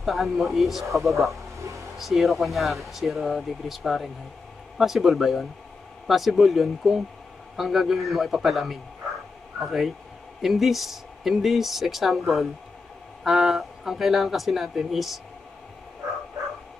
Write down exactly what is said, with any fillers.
Saan mo is pababa. Zero kunyari, zero degrees Fahrenheit. Possible ba yun? Possible yun kung ang gagawin mo ay papalamig. Okay? In this, in this example, uh, ang kailangan kasi natin is